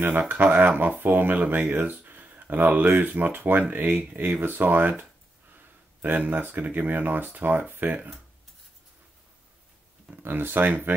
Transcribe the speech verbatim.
And I cut out my four millimeters and I lose my twenty either side, then that's going to give me a nice tight fit. And the same thing